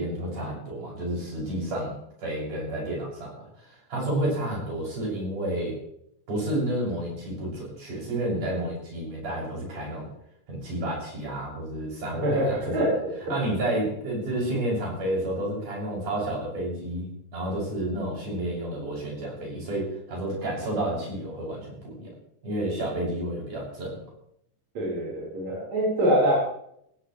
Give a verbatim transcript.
片就会差很多嘛，就是实际上飞跟在电脑上玩。他说会差很多，是因为不是就是模拟器不准确，是因为你在模拟器里面大家都是开那种很七八七啊，或者是三五零啊这种，那你在就是训练场飞的时候都是开那种超小的飞机，然后就是那种训练用的螺旋桨飞机，所以他说感受到的气流会完全不一样，因为小飞机会比较正嘛。对对对，真的，哎，对啊，对啊。